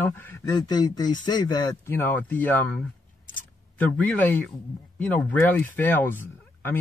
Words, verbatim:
know, they, they, they say that, you know, the, um, the relay, you know, rarely fails.